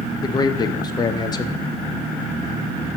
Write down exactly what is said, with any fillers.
The Gravediggers, Graham answered.